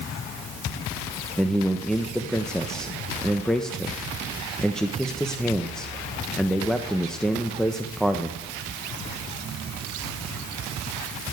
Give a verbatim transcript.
Then he went in to the princess and embraced her, and she kissed his hands, and they wept in the standing place of parliament.